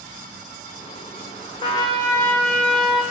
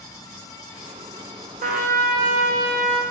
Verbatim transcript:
(no speech)